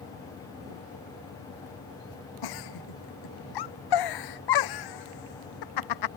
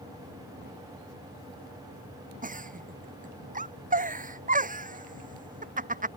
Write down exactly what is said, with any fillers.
(no speech)